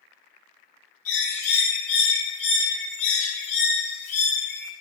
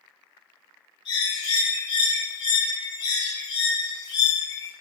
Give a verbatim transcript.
(no speech)